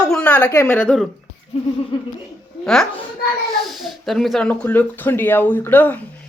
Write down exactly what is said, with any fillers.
बघून आला कॅमेरा धरून. हा तर मित्रांनो खुल्लं थंडी यावं इकडं.